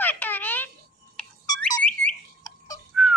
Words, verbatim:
(no speech)